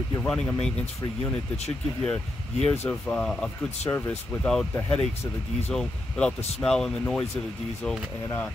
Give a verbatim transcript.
You're running a maintenance-free unit that should give you years of, uh, of good service without the headaches of the diesel, without the smell and the noise of the diesel. And uh,